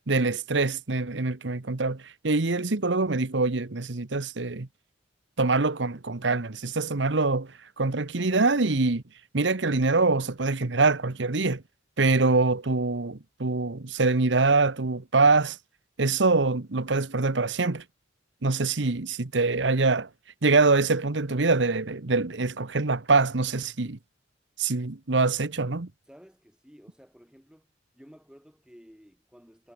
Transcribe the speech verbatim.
del estrés en, en el que me encontraba. Y ahí el psicólogo me dijo, oye, necesitas eh, tomarlo con, con calma, necesitas tomarlo con tranquilidad y mira que el dinero se puede generar cualquier día, pero tu, tu serenidad, tu paz, eso lo puedes perder para siempre. No sé si, si te haya llegado a ese punto en tu vida de, de- de escoger la paz, no sé si, si lo has hecho, ¿no? Sabes que sí, o sea, por ejemplo, yo me acuerdo que cuando estaba